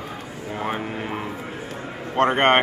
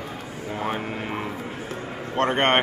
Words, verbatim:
One water guy.